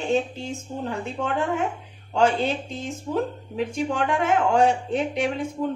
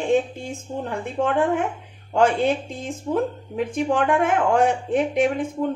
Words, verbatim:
एक टीस्पून हल्दी पाउडर है और एक टीस्पून मिर्ची पाउडर है और एक टेबल स्पून